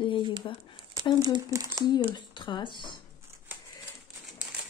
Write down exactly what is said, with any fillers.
les, plein de petits euh, strass.